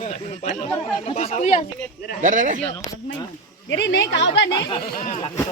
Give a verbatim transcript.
Kuya. Dara na. Diri ne, kao ba ne?